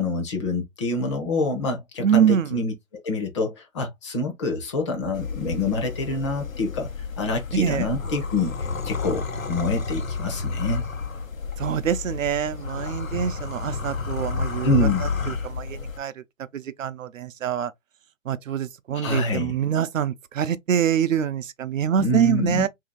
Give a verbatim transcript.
あの、自分っていうものを、まあ、客う観的にん。見つめてみると、あ、すごくそうだな、恵まれてるなっていうか、あ、ラッキーだええ。なっていう風に結構思えていきますね。そうですね。満員電車の朝と、ま、夕方うん。っていうか、ま、家に帰る帰宅時間の電車は、ま、超絶混んでいて、もうはい。皆さん疲れているようにしか見えまうせんよん。ね。